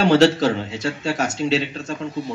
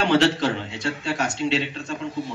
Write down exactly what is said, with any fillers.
मदत करणं ह्याच्यात त्या कास्टिंग डायरेक्टरचा पण खूप